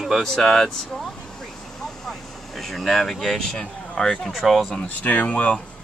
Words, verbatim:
on both sides. There's your navigation, all your controls on the steering wheel.